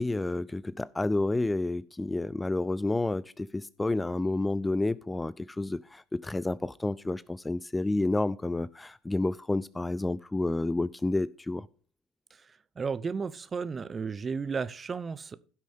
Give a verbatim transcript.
heu, que que tu as adoré et qui, heu, malheureusement, heu, tu t'es fait spoil à un moment donné pour, heu, quelque chose de de très important, tu vois? Je pense à une série énorme comme, heu, Game of Thrones par exemple ou, heu, The Walking Dead, tu vois? Alors Game of Thrones, heu, j'ai eu la chance